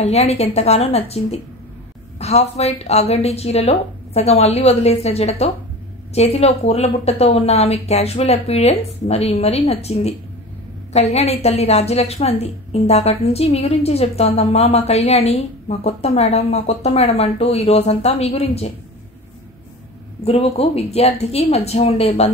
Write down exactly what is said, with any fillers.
కళ్యాణికి ఎంతగానో నచ్చింది. Half white ఆగండి చీరలో సగం అల్లి వదిలేసిన జడతో చేతిలో కూరల బుట్టతో ఉన్న ఆమె క్యాజువల్ అపీరెన్స్ మరీ మరీ నచ్చింది. కళ్యాణి తల్లి రాజ్యలక్ష్మి అంది, ఇందాకటి నుంచి మీ గురించే చెప్తోందమ్మా మా కళ్యాణి, మా కొత్త మేడం మా కొత్త మేడం అంటూ ఈ రోజంతా మీ గురించే. గురువుకు విద్యార్థికి మధ్య ఉండే బంధం